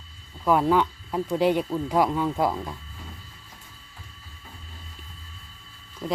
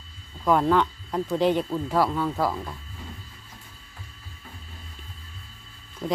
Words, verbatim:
ก่อนเนาะคันผู้ใดอยากอุ่นท้องห้องท้องก็